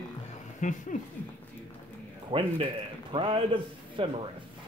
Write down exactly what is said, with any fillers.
Quende, Pride of Femerith.